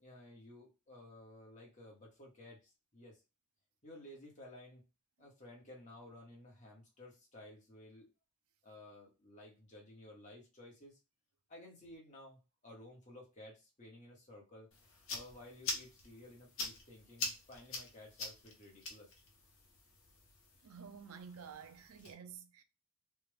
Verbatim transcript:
Yeah, you uh, like, uh, but for cats, yes, your lazy feline uh, friend can now run in hamster styles while uh, like judging your life choices. I can see it now, a room full of cats spinning in a circle uh, while you eat cereal in a peace, thinking, finally my cats are fit ridiculous. Oh my God, yes.